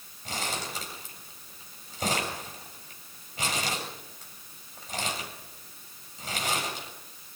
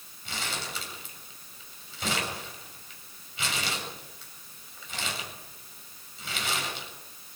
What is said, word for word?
(no speech)